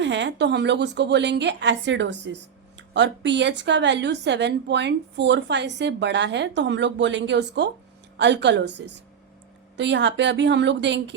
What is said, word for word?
है तो हम लोग उसको बोलेंगे एसिडोसिस, और पीएच का value seven point four five से बड़ा है तो हम लोग बोलेंगे उसको अल्कलोसिस। तो यहाँ पे अभी हम लोग